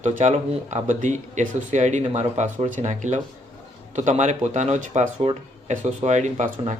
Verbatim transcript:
તો ચાલો હું આ બધી એસઓસી આઈડી ને મારો પાસવર્ડ છે નાખી લઉં. તો તમારે પોતાનો જ પાસવર્ડ એસઓસી આઈડી પાસવર્ડ નાખી